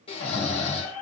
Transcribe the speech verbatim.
(no speech)